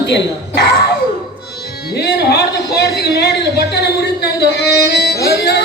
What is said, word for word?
ನೀನು ಹಾಡ್ದು ಕೋರ್ಸಿಗೆ ನೋಡಿದ ಬಟ್ಟನ ಮುರಿದ್ ನಂದು.